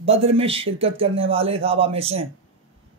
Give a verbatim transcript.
बद्र में शिरकत करने वाले सहाबा में से हैं।